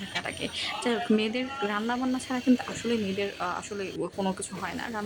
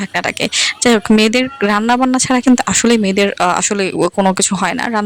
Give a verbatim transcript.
ঢাকনাটাকে। যাই হোক, মেয়েদের রান্না বান্না ছাড়া কিন্তু আসলে মেয়েদের আসলে কোনো কিছু হয় না।